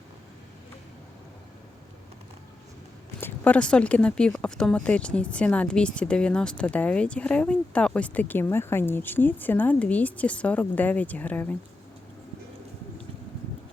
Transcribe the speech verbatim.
Парасольки напівавтоматичні, ціна двісті дев'яносто дев'ять гривень, та ось такі механічні, ціна двісті сорок дев'ять гривень.